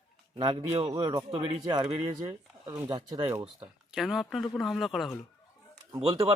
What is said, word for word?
নাক দিয়ে রক্ত বেরিয়েছে আর বেরিয়েছে এবং যাচ্ছে তাই অবস্থা। কেন আপনার উপর হামলা করা হলো বলতে পার